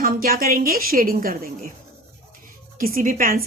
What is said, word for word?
हम क्या करेंगे, शेडिंग कर देंगे। किसी भी पेन से